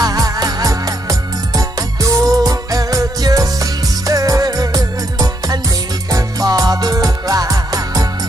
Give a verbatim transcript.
And don't hurt your sister and make her father cry.